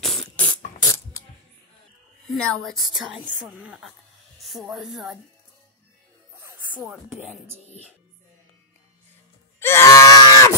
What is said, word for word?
Now it's time for for the for Bendy.